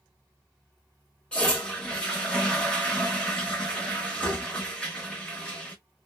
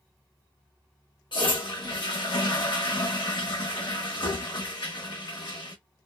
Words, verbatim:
(no speech)